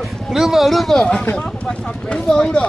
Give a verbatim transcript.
Lupa, lupa. Lupa udah.